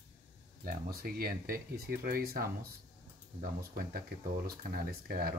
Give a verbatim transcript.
Le damos siguiente y si revisamos nos damos cuenta que todos los canales quedaron